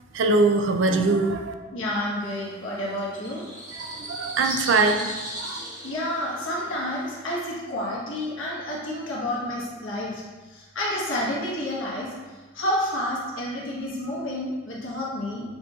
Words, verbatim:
Hello, how are you? Yeah, I'm good. What about you? I'm fine. Yeah, sometimes I sit quietly and uh, think about my s- life, and I suddenly realize how fast everything is moving without me.